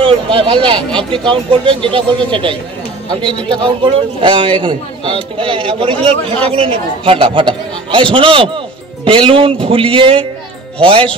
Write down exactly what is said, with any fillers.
মাল্লা আপনি কাউন্ট করবেন, যেটা বলবেন সেটাই। আপনি এই দিকটা কাউন্ট করুন। এখানে ফাটা ফাটা। এই শোনো, বেলুন ফুলিয়ে হয়